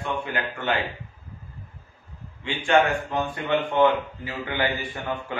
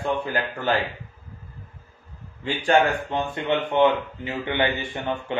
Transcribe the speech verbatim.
of electrolyte which are responsible for neutralization of